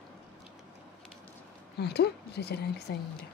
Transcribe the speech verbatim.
Nah tuh, udah jalan ke sana udah.